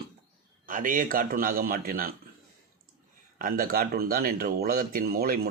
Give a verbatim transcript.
அதையே கார்ட்டூனாக மாற்றினான். அந்த கார்ட்டூன் தான் இன்று உலகத்தின் மூலை